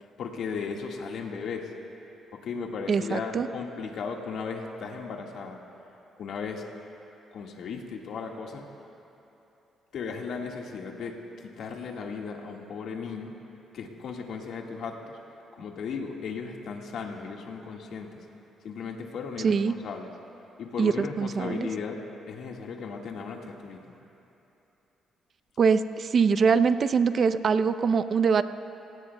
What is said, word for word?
porque de eso salen bebés. Ok, me parece Exacto. ya complicado que una vez estás embarazada, una vez concebiste y toda la cosa, te veas en la necesidad de quitarle la vida a un pobre niño que es consecuencia de tus actos. Como te digo, ellos están sanos, ellos son conscientes, simplemente fueron Sí, irresponsables. Y por una irresponsables. irresponsabilidad es necesario que maten a una criaturita. Pues sí, realmente siento que es algo como un debate